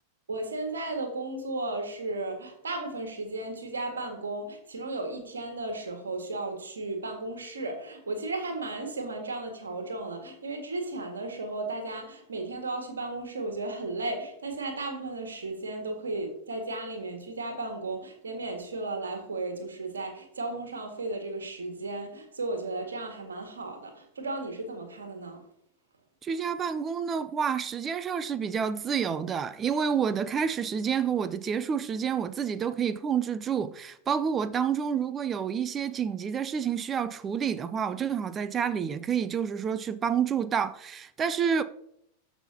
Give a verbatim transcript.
我现在的工作是大部分时间居家办公，其中有一天的时候需要去办公室。我其实还蛮喜欢这样的调整的，因为之前的时候大家每天都要去办公室，我觉得很累。但现在大部分的时间都可以在家里面居家办公，也免去了来回就是在交通上费的这个时间，所以我觉得这样还蛮好的。不知道你是怎么看的呢？居家办公的话，时间上是比较自由的，因为我的开始时间和我的结束时间我自己都可以控制住。包括我当中如果有一些紧急的事情需要处理的话，我正好在家里也可以，就是说去帮助到。但是